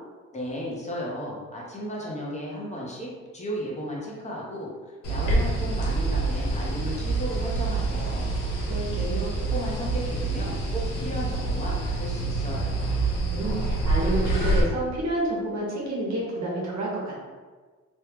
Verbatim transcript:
네, 있어요. 아침과 저녁에 한 번씩 주요 예보만 체크하고 야외 활동 많은 날엔 알림을 최소로 설정하세요. 개인으로 조금만 선택해두면 꼭 필요한 정보만 받을 수 있어요. 음, 알림을 조절해서 필요한 정보만 챙기는 게 부담이 덜할 것 같아.